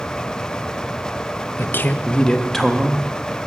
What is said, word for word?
I can't read it, Tom.